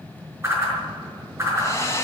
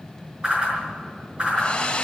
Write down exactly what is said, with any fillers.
(no speech)